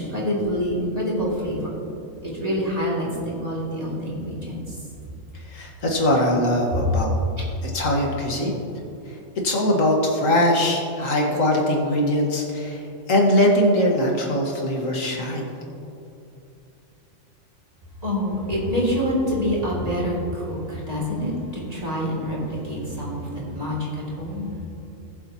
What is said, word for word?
incredibly incredible flavor. It really highlights the quality of the ingredients. That's what I love about Italian cuisine. It's all about fresh, high quality ingredients and letting their natural flavors shine. Oh, it makes you want to be a better cook, doesn't it? To try and replicate some of that magic at home.